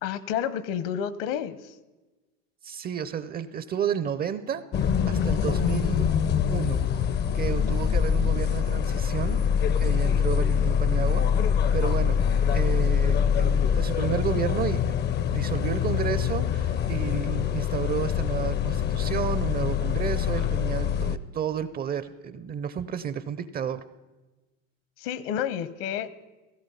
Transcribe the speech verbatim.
Ah, claro, porque él duró tres. Sí, o sea, él estuvo del noventa hasta el dos mil uno, que tuvo que haber un gobierno de transición, eh, entró Paniagua, pero bueno, eh, en su primer gobierno y disolvió el Congreso y instauró esta nueva constitución, un nuevo Congreso, él tenía todo el poder, él, él no fue un presidente, fue un dictador. Sí, no, y es que